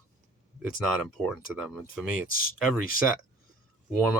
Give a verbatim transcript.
it's not important to them. And for me, it's every set. Warm